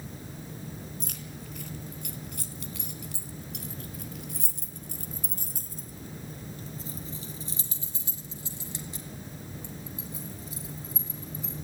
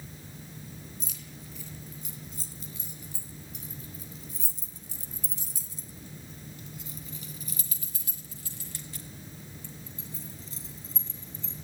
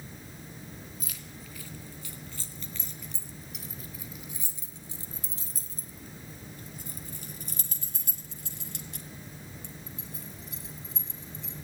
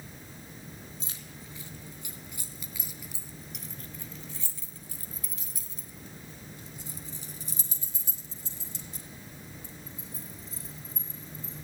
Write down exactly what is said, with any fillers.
(no speech)